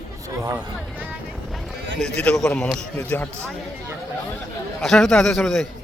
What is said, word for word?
নিজ দিয়ে দেখো কত মানুষ নিজ দিয়ে হাঁটছে আসার সাথে হাতে চলে যায়।